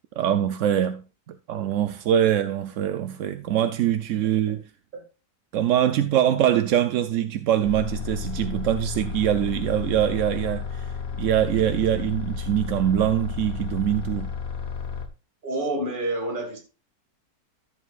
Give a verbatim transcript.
Ah, mon frère, ah, mon frère, mon frère, mon frère, comment tu, tu veux, comment tu parles, on parle de Champions League, tu parles de Manchester City, pourtant tu sais qu'il y a le, il y a, il y a, il y a, il y a, il y a, il y a- il y a une tunique en blanc qui, qui domine tout. Oh, mais on a vu